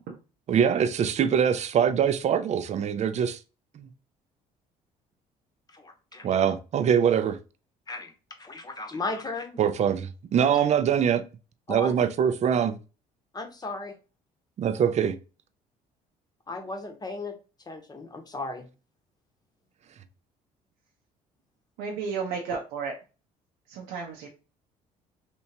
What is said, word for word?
Well, yeah, it's the stupid ass five dice Farkles. I mean, they're just. Four, wow. Okay, whatever. My turn? Four, five. No, I'm not done yet. That oh, was my first round. I'm sorry. That's okay. I wasn't paying attention. I'm sorry. Maybe you'll make up for it. Sometimes you